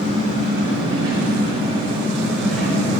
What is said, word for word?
(no speech)